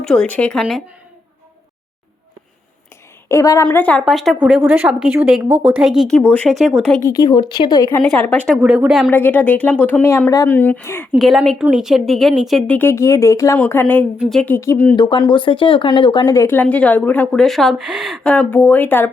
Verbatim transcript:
চলছে এখানে। এবার আমরা চারপাশটা ঘুরে ঘুরে সব কিছু দেখব, কোথায় কী কী বসেছে, কোথায় কী কী হচ্ছে। তো এখানে চারপাশটা ঘুরে ঘুরে আমরা যেটা দেখলাম, প্রথমে আমরা গেলাম একটু নিচের দিকে। নিচের দিকে গিয়ে দেখলাম ওখানে যে কী কী দোকান বসেছে। ওখানে দোকানে দেখলাম যে জয়গুরু ঠাকুরের সব বই, তারপর